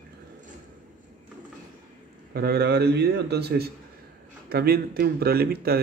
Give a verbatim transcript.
para grabar el video. Entonces también tengo un problemita de